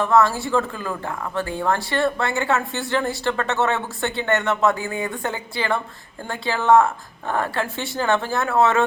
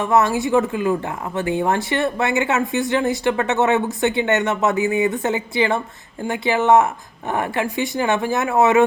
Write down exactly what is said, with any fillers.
വാങ്ങിച്ചു കൊടുക്കുള്ളൂ കേട്ടോ. അപ്പോൾ ദേവാൻഷ് ഭയങ്കര കൺഫ്യൂസ്ഡ് ആണ്. ഇഷ്ടപ്പെട്ട കുറേ ബുക്സ് ഒക്കെ ഉണ്ടായിരുന്നു. അപ്പോൾ അതിൽ നിന്ന് ഏത് സെലക്ട് ചെയ്യണം എന്നൊക്കെയുള്ള കൺഫ്യൂഷനാണ്. അപ്പോൾ ഞാൻ ഓരോ